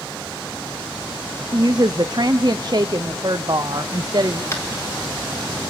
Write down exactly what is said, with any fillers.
uses the transient shake in the third bar instead of